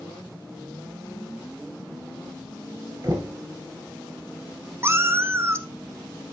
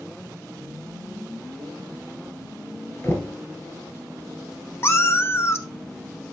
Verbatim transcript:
(no speech)